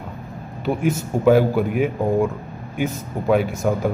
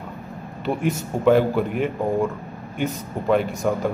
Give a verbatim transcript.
तो इस उपाय को करिए और इस उपाय के साथ